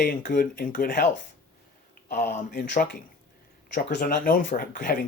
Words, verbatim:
in good in good health um, in trucking. Truckers are not known for having